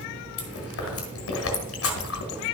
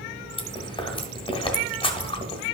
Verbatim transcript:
(no speech)